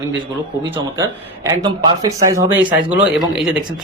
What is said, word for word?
দেশগুলো খুবই চমৎকার, একদম পারফেক্ট সাইজ হবে এই সাইজগুলো। এবং এই যে দেখছেন